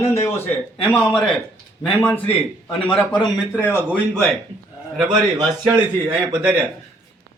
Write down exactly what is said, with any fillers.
આનંદ આવ્યો છે એમાં અમારે મહેમાન શ્રી અને મારા પરમ મિત્ર એવા ગોવિંદભાઈ રબારી વાસ્યાળીથી અહીંયા પધાર્યા